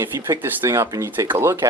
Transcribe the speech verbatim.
If you pick this thing up and you take a look at